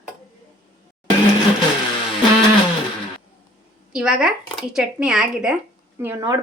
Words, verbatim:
ಇವಾಗ ಈ ಚಟ್ನಿ ಆಗಿದೆ, ನೀವು ನೋಡ್ಬೋದು.